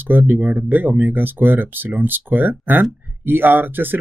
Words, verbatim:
square divided by omega square epsilon square, and ഈ R H S